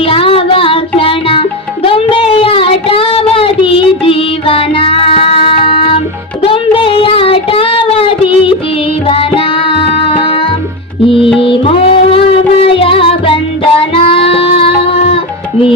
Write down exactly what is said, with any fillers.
ಯಾವ ಕ್ಷಣ ಗೊಂಬೆಯಾಟವದಿ ಜೀವನ, ಗೊಂಬೆಯಾಟವದಿ ಜೀವನ. ಈ ಮೋಹಮಯ ಬಂಧನ